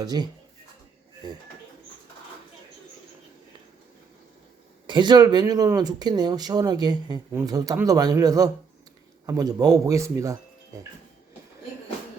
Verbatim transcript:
지 네. 계절 메뉴로는 좋겠네요. 시원하게. 네. 오늘 저도 땀도 많이 흘려서 한번 좀 먹어보겠습니다. 네.